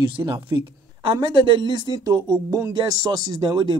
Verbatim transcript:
you say na fake. And make dem dey lis ten to ogbonge sources dem wey dey